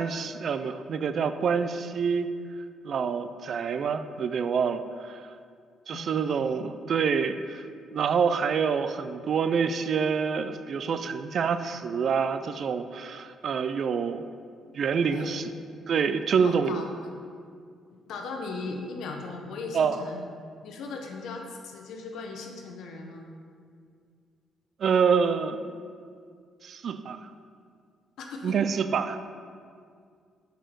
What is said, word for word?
呃不，那个叫关西老宅吗？有点忘了，就是那种对，然后还有很多那些，比如说陈家祠啊这种，呃有园林式，对，就那种，哦，打到你一秒钟，我也姓陈。哦，你说的陈家祠就是关于姓陈的人吗？呃，是吧？应该是吧？